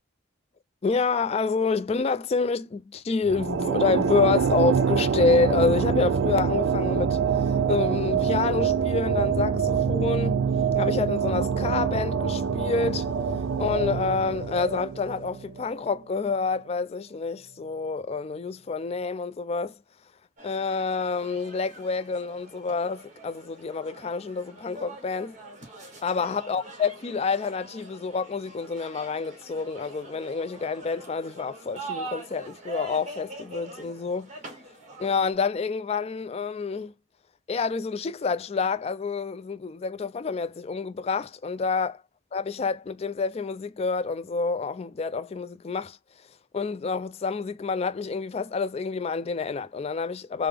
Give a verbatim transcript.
Ja, also ich bin da ziemlich tief oder diverse aufgestellt. Also ich habe ja früher angefangen mit ähm, Piano spielen, dann Saxophon. Da habe ich halt in so einer Ska-Band gespielt und ähm, also habe dann halt auch viel Punkrock gehört, weiß ich nicht, so äh, No Use for a Name und sowas. Ähm, Black Wagon und sowas, also so die amerikanischen da so Punkrock-Bands. Aber habe auch sehr viel alternative so Rockmusik und so mir mal reingezogen. Also wenn irgendwelche geilen Bands waren, also ich war auf voll vielen Konzerten früher auch, Festivals und so. Ja, und dann irgendwann, ähm, eher durch so einen Schicksalsschlag, also ein sehr guter Freund von mir hat sich umgebracht und da habe ich halt mit dem sehr viel Musik gehört und so. Auch, der hat auch viel Musik gemacht und auch zusammen Musik gemacht und hat mich irgendwie fast alles irgendwie mal an den erinnert. Und dann habe ich aber